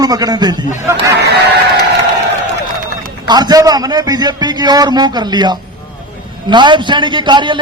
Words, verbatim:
पकड़ने दे दिए। और जब हमने बीजेपी की ओर मुंह कर लिया, नायब सैनिक कार्यालय